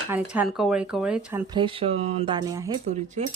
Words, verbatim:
आणि छान कवळे कवळे छान फ्रेश दाणे आहे तुरीचे.